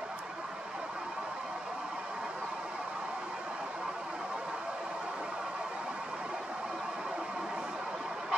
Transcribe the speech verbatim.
(no speech)